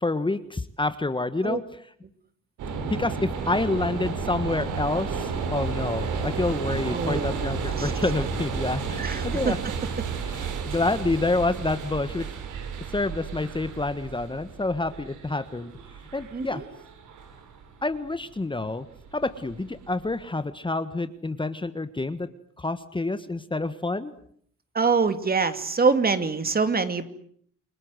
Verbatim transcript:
for weeks afterward, you know? Because if I landed somewhere else, oh no, I feel worried for that younger version of me, yeah. Okay, yeah. Gladly, there was that bush which served as my safe landing zone, and I'm so happy it happened. And yeah, I wish to know, how about you? Did you ever have a childhood invention or game that caused chaos instead of fun? Oh, yes, so many, so many.